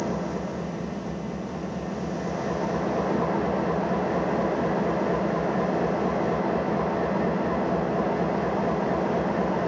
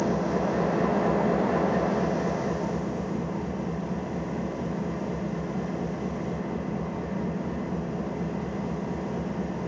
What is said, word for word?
(no speech)